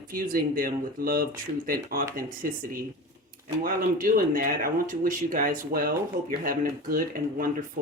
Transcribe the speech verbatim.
infusing them with love, truth, and authenticity. And while I'm doing that, I want to wish you guys well. Hope you're having a good and wonderful